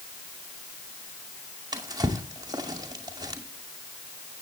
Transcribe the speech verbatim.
(no speech)